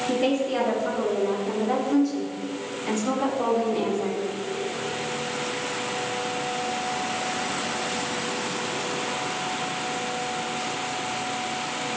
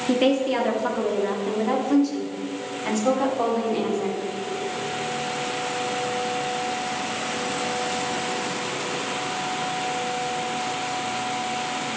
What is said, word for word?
He faced the other pluckily enough and without flinching, and spoke up boldly in answer.